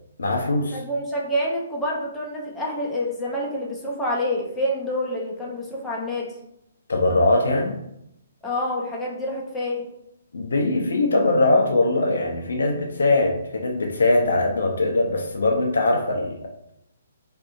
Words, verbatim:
معاه طب فلوس. ومشجعين الكبار بتوع النادي الاهلي الزمالك اللي بيصرفوا عليه فين؟ دول اللي كانوا بيصرفوا على النادي. تبرعات يعني. اه، والحاجات دي راحت فين؟ بي- في تبرعات والله، يعني في ناس بتساعد، في ناس بتساعد على قد ما بتقدر، بس برضه انت عارفة